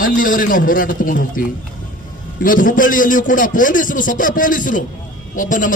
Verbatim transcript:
ಅಲ್ಲಿಯವರೆಗೆ ನಾವು ಹೋರಾಟ ತಗೊಂಡು ಹೋಗ್ತೀವಿ. ಇವತ್ತು ಹುಬ್ಬಳ್ಳಿಯಲ್ಲಿಯೂ ಕೂಡ ಪೊಲೀಸರು, ಸ್ವತಃ ಪೊಲೀಸರು ಒಬ್ಬ ನಮ್ಮ